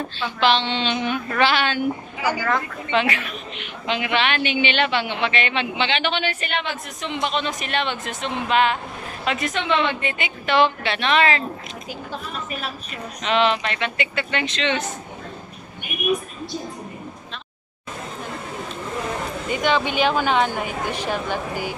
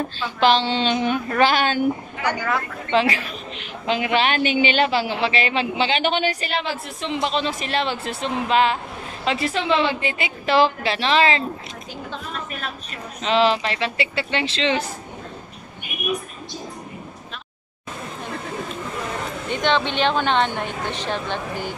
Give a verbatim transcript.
pang run, pang rock, pang, pang running nila, pang mag, mag, mag ano ko nun sila, magsusumba ko nun sila, magsusumba, magsusumba, magti-tiktok, ganon. Mag-tiktok na silang shoes. Oo, oh, may pang-tiktok ng shoes. Dito, bili ako ng ano, ito siya, Black Day.